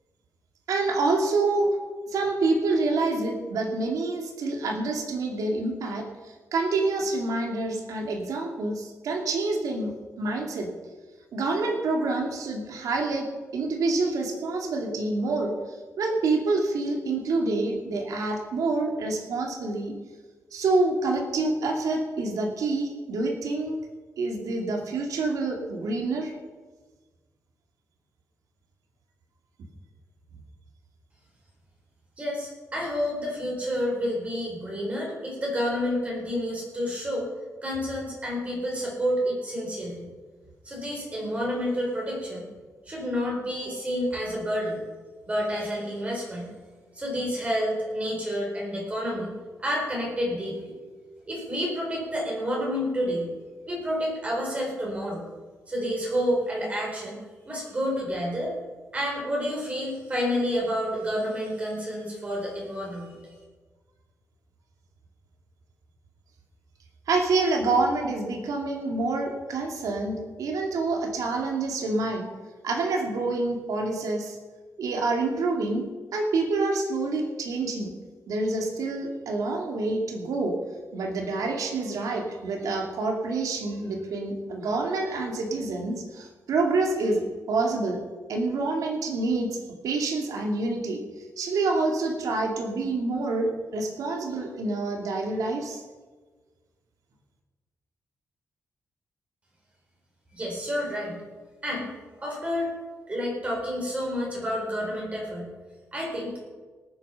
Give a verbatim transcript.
And also, some people realize it, but many still underestimate their impact. Continuous reminders and examples can change their mindset. Government programs should highlight individual responsibility more. When people feel included, they act more responsibly. So, collective effort is the key. Do you think is the, the future will greener? Yes, I hope the future will be greener if the government continues to show concerns and people support it sincerely. So, this environmental protection should not be seen as a burden but as an investment. So, these health, nature, and economy are connected deeply. If we protect the environment today, we protect ourselves tomorrow. So, these hope and action must go together. And what do you feel finally about government concerns for the environment? I feel the government is becoming more concerned even though challenges remain. Awareness growing, policies eh, are improving, and people are slowly changing. There is a still a long way to go, but the direction is right. With a cooperation between a government and citizens, progress is possible. Environment needs patience and unity. Shall we also try to be more responsible in our daily lives? Yes, you're right. And after like talking so much about government effort, I think